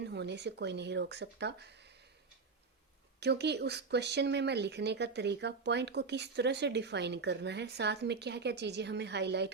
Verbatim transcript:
होने से कोई नहीं रोक सकता, क्योंकि उस क्वेश्चन में मैं लिखने का तरीका, पॉइंट को किस तरह से डिफाइन करना है, साथ में क्या क्या चीज़ें हमें हाईलाइट